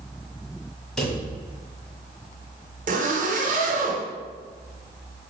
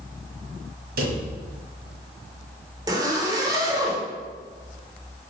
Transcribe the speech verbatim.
(no speech)